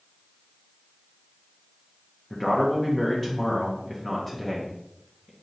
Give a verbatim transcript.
Your daughter will be married tomorrow, if not today.